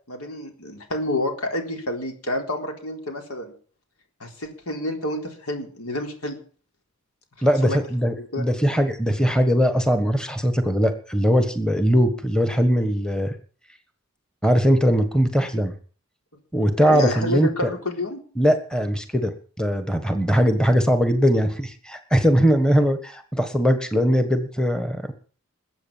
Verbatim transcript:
ما بين الحلم والواقع، إيه اللي يخلّيك؟ يعني أنت عمرك نمت مثلًا حسّيت إن أنت وأنت في حلم إن ده مش حلم؟ لأ ده حصل ف لك ده قبل ده كده؟ في حاجة ده في حاجة بقى أصعب، ما أعرفش حصلت لك والّا لأ، اللي هو ال الloop اللي هو الحلم ال عارف أنت لمّا تكون بتحلم يعني وتعرف إن حلمك يتكرر أنت كل يوم؟ لأ مش كده، ده ده ده حاجة ده حاجة صعبة جدًا يعني. أتمنى إنها ما ما تحصلكش، لإن هي بجد